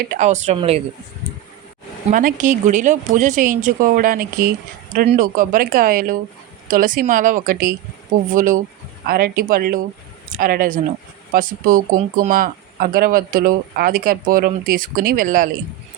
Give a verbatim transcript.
అవసరం లేదు. మనకి గుడిలో పూజ చేయించుకోవడానికి రెండు కొబ్బరికాయలు, తులసిమాల ఒకటి, పువ్వులు, అరటిపళ్ళు అర డజను, పసుపు, కుంకుమ, అగరవత్తులు, ఆదికర్పూరం తీసుకుని వెళ్ళాలి.